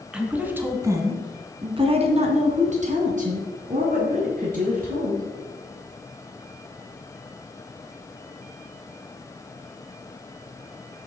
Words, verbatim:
I would have told then, but I did not know who to tell it to, or what good it could do if told.